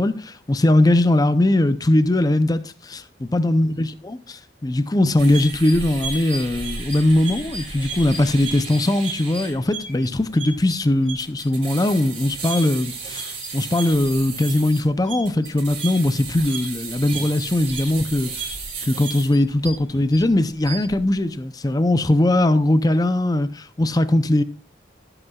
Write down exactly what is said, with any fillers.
On s'est engagés dans l'armée euh, tous les deux à la même date. Bon, pas dans le même régiment, mais du coup, on s'est engagés tous les deux dans l'armée euh, au même moment. Et puis, du coup, on a passé les tests ensemble, tu vois. Et en fait, bah, il se trouve que depuis ce, ce, ce moment-là, on, on se parle, on se parle euh, quasiment une fois par an, en fait. Tu vois, maintenant, bon, c'est plus le, la même relation, évidemment, que, que quand on se voyait tout le temps quand on était jeune, mais il n'y a rien qu'à bouger, tu vois. C'est vraiment, on se revoit, un gros câlin, euh, on se raconte les...